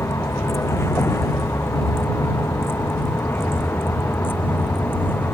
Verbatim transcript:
(no speech)